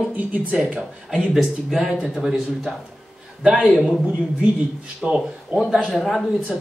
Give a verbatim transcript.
и, и церковь, они достигают этого результата. Далее мы будем видеть, что он даже радуется